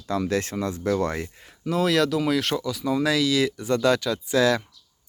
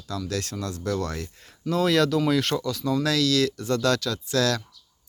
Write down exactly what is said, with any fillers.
там десь вона збиває. Ну, я думаю, що основна її задача це